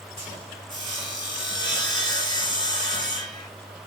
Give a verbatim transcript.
(no speech)